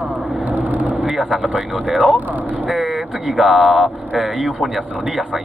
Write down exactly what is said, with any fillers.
リアさんが取りに乗ったやろ。で次が、えー、ユーフォニアスのリアさん